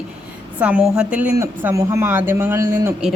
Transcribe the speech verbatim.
സമൂഹത്തിൽ നിന്നും സമൂഹ മാധ്യമങ്ങളിൽ നിന്നും